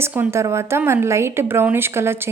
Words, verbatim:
వేసుకున్న తర్వాత మన లైట్ బ్రౌనిష్ కలర్